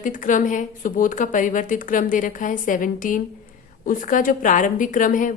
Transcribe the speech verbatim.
परिवर्तित क्रम है, सुबोध का परिवर्तित क्रम दे रखा है सेवनटीन, उसका जो प्रारंभिक क्रम है